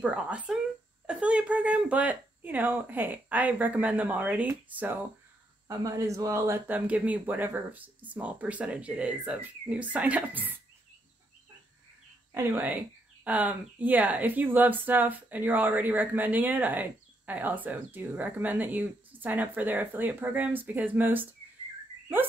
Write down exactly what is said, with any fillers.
super awesome affiliate program, but you know, hey, I recommend them already, so I might as well let them give me whatever small percentage it is of new signups. Anyway, um, yeah, if you love stuff and you're already recommending it, I, I also do recommend that you sign up for their affiliate programs, because most most